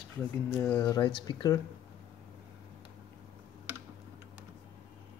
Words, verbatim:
Plug in the right speaker.